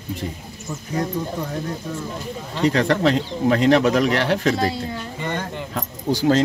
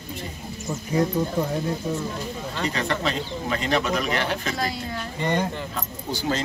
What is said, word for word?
जी, और खेत तो है नहीं तो ठीक है सर, महीना बदल गया है, फिर देखते हैं। हाँ, उस महीने